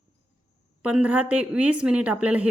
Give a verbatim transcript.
पंधरा ते वीस मिनिट आपल्याला हे